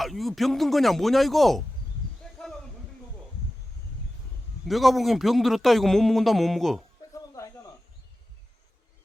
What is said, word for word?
아, 이거 병든 거냐 뭐냐 이거? 백화방은 병든 거고. 내가 보기엔 병들었다 이거 못 먹는다 못 먹어.